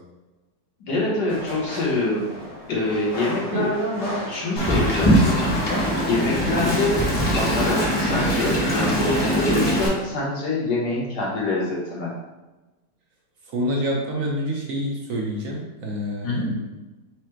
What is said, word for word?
Evet, evet, çok seviyorum. Eee, yemeklerde ama şunu soracağım sana. Yemeklerde tatlar mı sence önemli olmalı yoksa sence yemeğin kendi lezzeti mi? Soruna cevaplamadan önce şeyi söyleyeceğim. Ee, Hı hı.